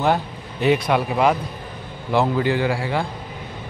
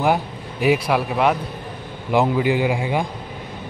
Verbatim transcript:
एक साल के बाद लॉन्ग वीडियो जो रहेगा